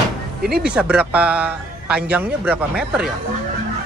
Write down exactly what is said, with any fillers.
Ini bisa berapa panjangnya berapa meter ya?